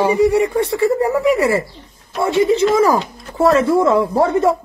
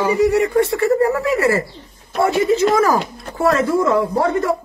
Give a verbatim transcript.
Devi vivere questo che dobbiamo vivere. Oggi è digiuno, cuore duro, morbido.